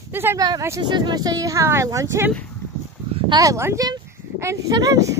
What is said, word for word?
This time my sister's gonna show you how I lunge him. How I lunge him, and sometimes